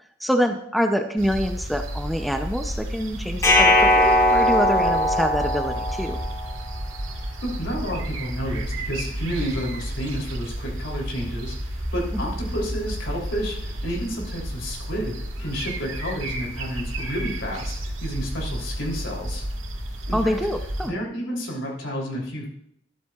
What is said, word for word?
So then, are the chameleons the only animals that can change the color quickly, or do other animals have that ability too? Well, not a lot of people know this because chameleons are the most famous for those quick color changes, but Mhm. octopuses, cuttlefish, and even some types of squid can shift their colors and their patterns really fast using special skin cells. In Oh, they fact, do. Oh, there are even some reptiles and a few